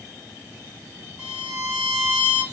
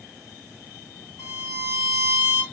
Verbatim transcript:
(no speech)